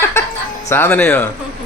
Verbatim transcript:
சாதனையோ